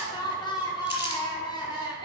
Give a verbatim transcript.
(no speech)